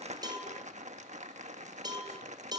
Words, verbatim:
(no speech)